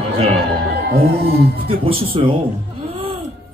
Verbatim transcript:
맞아요. 오, 그때 멋있었어요.